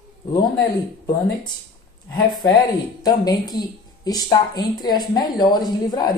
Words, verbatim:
Lonely Planet refere também que está entre as melhores livrarias